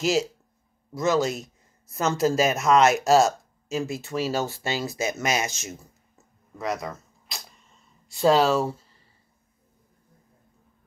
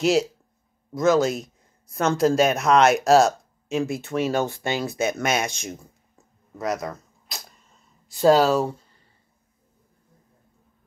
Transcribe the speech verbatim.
get really something that high up in between those things that mash you, brother. So,